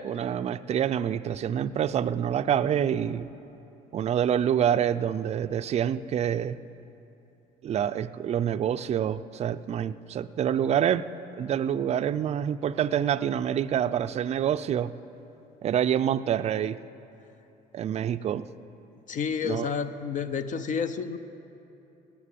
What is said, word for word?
una maestría en administración de empresas, pero no la acabé, y uno de los lugares donde decían que la, el, los negocios, o sea, más, o sea, de los lugares de los lugares más importantes en Latinoamérica para hacer negocios, era allí en Monterrey, en México. Sí, ¿no? O sea, de, de hecho sí es un,